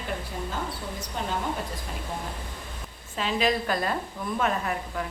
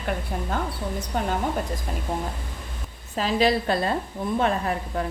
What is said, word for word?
Collection தான். So miss பண்ணாமல் purchase பண்ணிக்கோங்க. சாண்டல் கலர் ரொம்ப அழகாக இருக்குது பாருங்கள்.